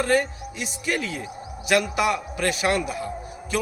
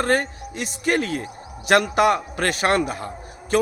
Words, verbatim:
इसके लिए जनता परेशान रहा।